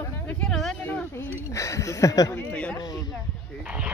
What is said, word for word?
Prefiero darle nomás.